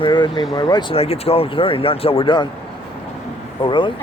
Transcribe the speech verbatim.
Me my rights and I get to call an attorney, not until we're done. Oh, really?